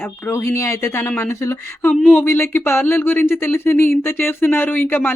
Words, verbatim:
రోహిణి అయితే తన మనసులో అమ్మో వీళ్ళకి పార్లర్ గురించి తెలిసని ఇంత చేస్తున్నారు ఇంకా